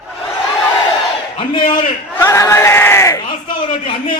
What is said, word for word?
அண்ணன் யாரு? ராஸ்தாவ ரெட்டி அண்ணன்.